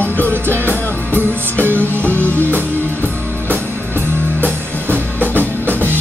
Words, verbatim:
Go to town, boot scoot boogie.